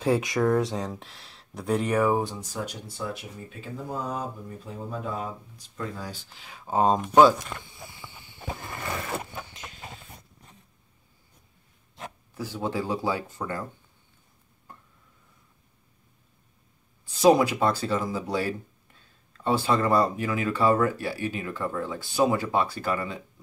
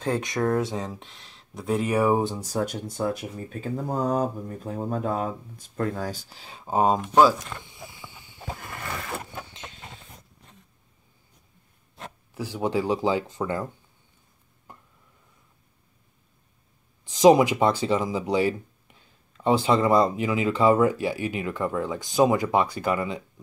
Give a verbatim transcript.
pictures and the videos and such and such of me picking them up and me playing with my dog. It's pretty nice. Um, but this is what they look like for now. So much epoxy got on the blade. I was talking about you don't need to cover it. Yeah, you need to cover it. Like, so much epoxy got on it.